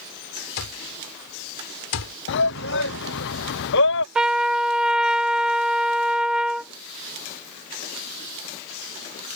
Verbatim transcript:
(no speech)